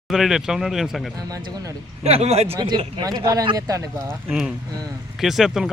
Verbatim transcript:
ఎట్లా ఉన్నాడు ఏం సంగతి? మంచిగా ఉన్నాడు, మంచి పాలన చేస్తాడు బాగా. కేసీఆర్